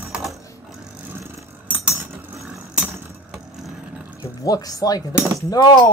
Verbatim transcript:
It looks like there's no...